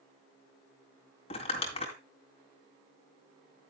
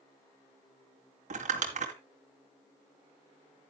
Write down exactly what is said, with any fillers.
(no speech)